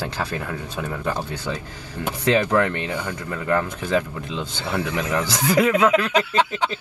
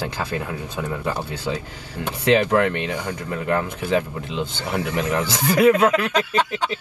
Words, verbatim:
than caffeine one hundred twenty milligrams, obviously. And theobromine at one hundred milligrams, because everybody loves one hundred milligrams of theobromine.